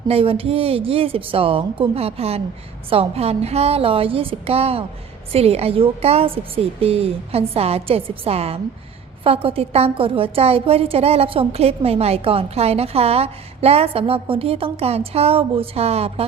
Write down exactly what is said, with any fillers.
ในวันที่ยี่สิบสองกุมภาพันธ์สองพันห้าร้อยยี่สิบเก้าสิริอายุเก้าสิบสี่ปีพรรษาเจ็ดสิบสามฝากกดติดตามกดหัวใจเพื่อที่จะได้รับชมคลิปใหม่ๆก่อนใครนะคะและสำหรับคนที่ต้องการเช่าบูชาพระ